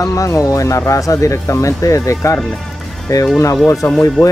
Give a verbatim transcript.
o en la raza directamente de carne. Eh, una bolsa muy buena.